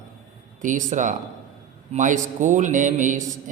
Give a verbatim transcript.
तीसरा, my school name is